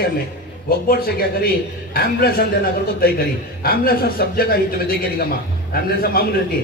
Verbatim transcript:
वकबोर्ड से क्या करी, एम्बुलेंस देना कर तो तय करी। एम्बुलेंस सब जगह हित में देखे नहीं, एम्बुलेंस मामूली रहती है,